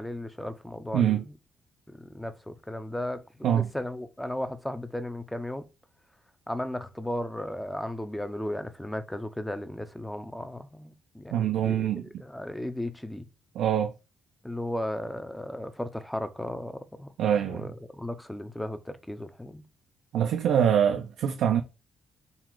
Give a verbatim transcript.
اللي شغال في موضوع ال- امم النفس والكلام ده. اه. لسه انا انا واحد صاحبي تاني من كام يوم عملنا اختبار آه، عنده بيعملوه يعني في المركز وكده للناس اللي هم آه، يعني عندهم. اي دي اتش دي، اه. اللي هو آه، فرط الحركة ايوه. و- ونقص الانتباه والتركيز والحاجات دي. على فكرة، شفت عن